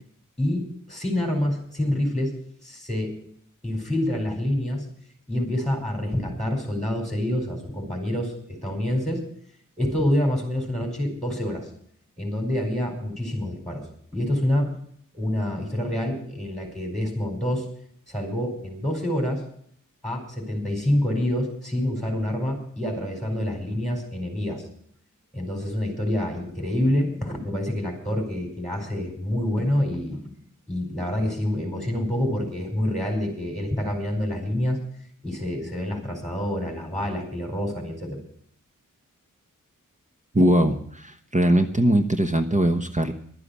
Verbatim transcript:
y sin armas, sin rifles, se infiltra en las líneas y empieza a rescatar soldados heridos a sus compañeros estadounidenses. Esto dura más o menos una noche, doce horas, en donde había muchísimos disparos. Y esto es una, una historia real en la que Desmond dos salvó en doce horas a setenta y cinco heridos sin usar un arma y atravesando las líneas enemigas. Entonces es una historia increíble. Me parece que el actor que, que la hace es muy bueno y, y la verdad que sí me emociona un poco porque es muy real de que él está caminando en las líneas y se, se ven las trazadoras, las balas que le rozan y etcétera. Wow, realmente muy interesante. Voy a buscar